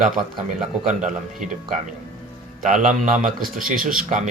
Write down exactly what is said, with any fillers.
dapat kami lakukan dalam hidup kami. Dalam nama Kristus Yesus kami